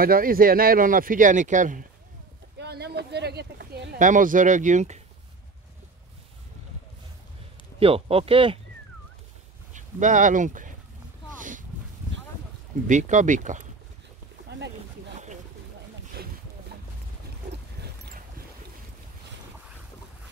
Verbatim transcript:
Majd a, izé, a nylonnal figyelni kell. Ja, nem ott zörögjetek kérlek. Nem ott zörögjünk. Jó, oké. Okay. Beállunk. Bika, bika. Már megint ki van töltve, nem tudom.